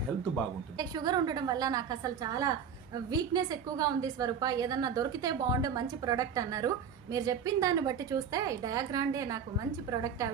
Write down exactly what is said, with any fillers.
Health బాగుంటుంది. Sugar ఉండడం వల్ల నాకు అసలు చాలా వీక్నెస్ ఎక్కువగా ఉంది స్వరూప, ఏదన్నా దొరికితే బాగుండే మంచి ప్రోడక్ట్ అన్నారు. మీరు చెప్పిన దాన్ని బట్టి చూస్తే డయాగ్రాండే నాకు మంచి ప్రోడక్ట్